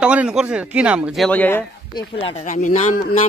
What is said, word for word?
टंगरे करছে কি নাম যে লইয়া এই ফুলাটার আমি নাম নাম